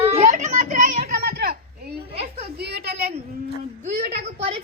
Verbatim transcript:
एउटा मात्र एउटा मात्र यस्तो दुईवटाले दुईवटाको परे